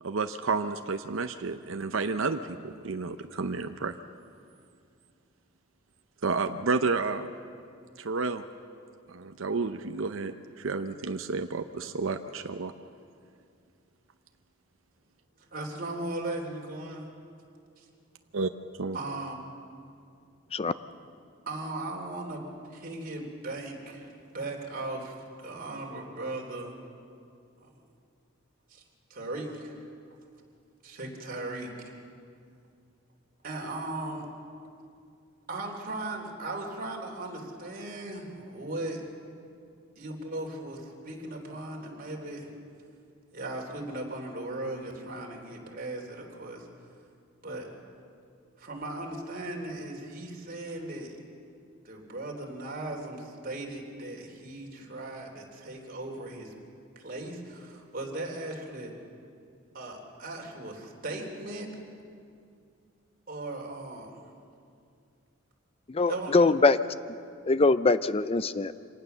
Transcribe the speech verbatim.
of us calling this place a masjid and inviting other people, you know, to come there and pray. So, uh, Brother uh, Terrell, uh, Dawood, if you go ahead, if you have anything to say about the Salat, inshallah. Assalamu alaikum. Um, Sure. I want to piggyback back off the honorable brother Tariq, Sheikh Tariq, and um, I was trying, I was trying to understand what you both were speaking upon, and maybe y'all sweeping up under the world, you're trying to get past it, of course, but from my understanding is he said that the brother Nazim stated that he tried to take over his place. Was that actually an actual statement? Or um, Go, goes back. It goes back to the incident